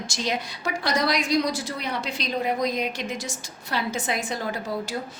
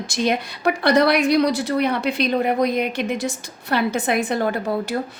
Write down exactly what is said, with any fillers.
अच्छी है, but otherwise भी मुझे जो यहाँ पे फील हो रहा है वो ये है कि they just fantasise a lot about you.